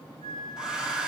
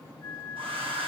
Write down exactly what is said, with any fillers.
(no speech)